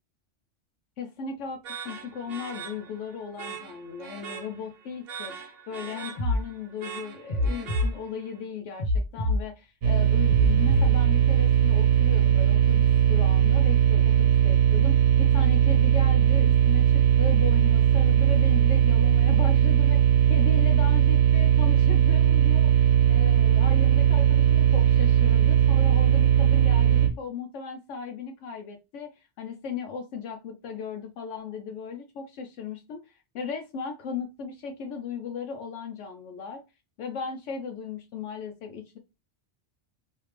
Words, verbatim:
Kesinlikle haklısın çünkü onlar duyguları olan canlılar. Hani robot değil ki böyle hani karnını doyur, eee, uyusun olayı değil gerçekten ve, eee, duy mesela ben bir keresinde oturuyordum böyle otobüs durağında bekliyordum, otobüs bekliyordum. Bir tane kedi geldi, üstüme çıktı, boynuma sarıldı ve beni direkt yalamaya başladı ve kediyle daha önce hiç tanışıklığımız yok. Eee, ay yanımdaki arkadaşım da çok şaşırdı. Sonra orada bir kadın geldi dedi ki o muhtemelen sahibini kaybetti. Hani seni o sıcaklıkta gördü falan dedi böyle. Çok şaşırmıştım. Ya resmen kanıtlı bir şekilde duyguları olan canlılar. Ve ben şey de duymuştum maalesef